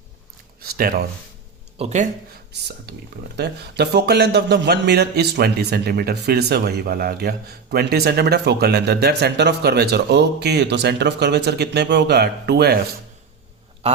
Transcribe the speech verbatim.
Steron. Okay, सातवीं पे बढ़ते हैं. The focal length of the one mirror is twenty centimetre. फिर से वही वाला आ गया. twenty सेंटीमीटर फोकल लेंथ है. Their center of curvature. Okay, तो center of curvature कितने पे होगा? To F.